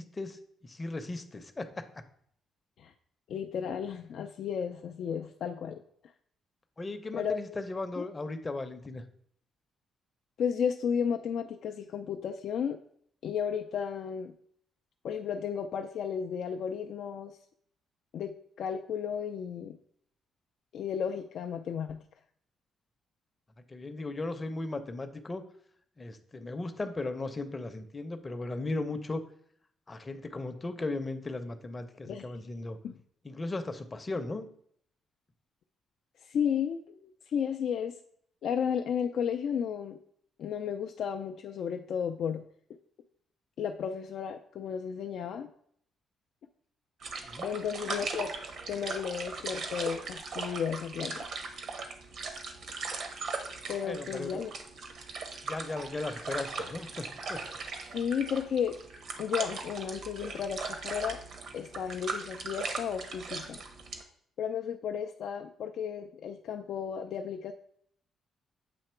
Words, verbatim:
resistes y sí resistes. Literal, así es, así es, tal cual. Oye, ¿qué Pero materias estás llevando ahorita, Valentina? pues yo estudio matemáticas y computación y ahorita, por ejemplo, tengo parciales de algoritmos, de cálculo y, y de lógica matemática. Ah, qué bien, digo, yo no soy muy matemático, este, me gustan, pero no siempre las entiendo, pero bueno, admiro mucho a gente como tú, que obviamente las matemáticas acaban siendo incluso hasta su pasión, ¿no? Sí, sí, así es. La verdad, en el colegio no, no me gustaba mucho, sobre todo por la profesora, como nos enseñaba. Entonces no hacía tenerle cierto fastidio a esa clase. Pero Bueno, pues pero ya, ya, ya, ya la superaste, ¿no? sí, porque yo bueno, antes de entrar a esta carrera estaba en esta o física. Pero me fui por esta porque el campo de aplicación